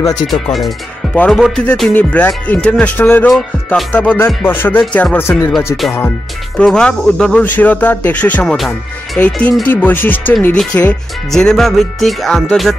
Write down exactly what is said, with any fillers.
নির্বাচিত করে। পরবর্তীতে তিনি ব্র্যাক ইন্টারন্যাশনালেরও তত্ত্বাবধায়ক পর্ষদের চেয়ারপারসন নির্বাচিত হন। প্রভাব, উদ্ভাবনশীলতা, টেকসই সমাধান এই তিনটি বৈশিষ্ট্যের নিরিখে জেনেভা ভিত্তিক আন্তর্জাতিক